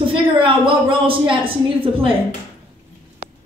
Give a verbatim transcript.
to figure out what role she had she needed to play.